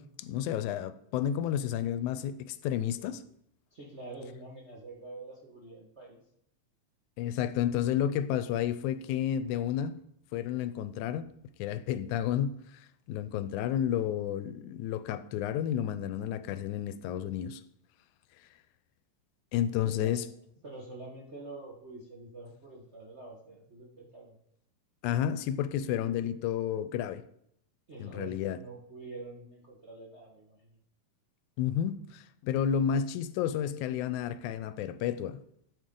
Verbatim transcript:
No sé, o sea, ponen como los escenarios más e- extremistas. Sí, claro, es una amenaza grave a la seguridad del país. Exacto, entonces lo que pasó ahí fue que de una fueron, lo encontraron, porque era el Pentágono, lo encontraron, lo, lo capturaron y lo mandaron a la cárcel en Estados Unidos. Pero, Entonces, pero solamente lo judicializaron por entrar a la base de datos del Pentágono. ajá, sí, porque eso era un delito grave, Y en no, y realidad. no pudieron encontrarle nada, me imagino. Ujú. Pero lo más chistoso es que le iban a dar cadena perpetua.